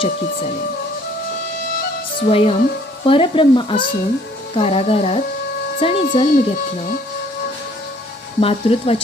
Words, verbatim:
चकित झाले. स्वयं परब्रह्म असून कारागारात जाणी जन्म घेतलो. मातृत्वाची